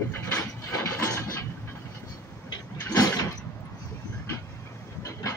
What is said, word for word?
(no speech)